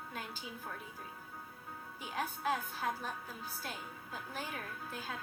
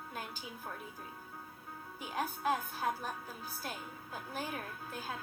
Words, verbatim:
nineteen forty-three. The S S had let them stay, but later they had